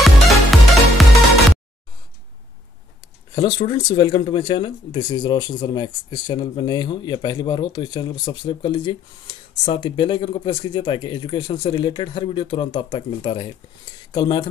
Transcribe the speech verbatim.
Hello students, welcome to my channel. This is Roshan sir max. इस channel पर नए हो या पहली बार हो तो इस चैनल को सब्सक्राइब कर लीजिए, साथ ही बेल आइकन को प्रेस कीजिए ताकि एजुकेशन से रिलेटेड हर वीडियो तुरंत आप तक मिलता रहे। कल मैथ